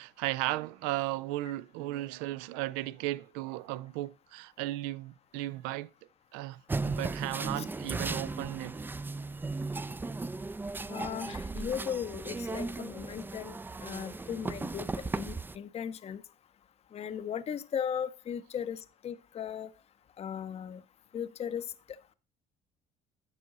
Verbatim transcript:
I have a whole whole self uh, dedicated to a book, a live live by, uh, but have not even opened it. Uh, you do. It's like a moment that uh, to my good in- intentions. And what is the futuristic, uh, uh, futurist